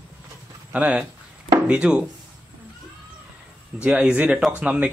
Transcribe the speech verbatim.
અને બીજું જે ઇઝી ડેટોક્સ નામની